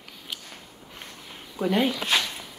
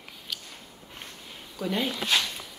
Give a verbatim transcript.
Good night.